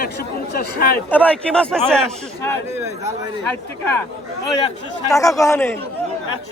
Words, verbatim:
একশো পঞ্চাশ ষাট ভাই কি মাছ পাইছে একশো ষাট ষাট টাকা ওই একশো টাকা কহানে